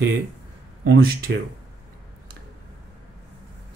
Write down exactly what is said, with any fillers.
हे অনুষ্ঠেয়।